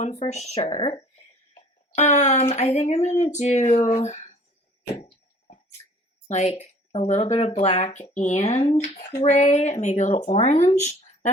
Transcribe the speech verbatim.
one for sure. Um, I think I'm going to do like a little bit of black and gray, maybe a little orange.